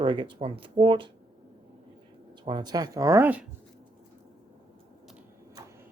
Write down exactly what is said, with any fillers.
Hero gets one thwart. It's one attack. All right.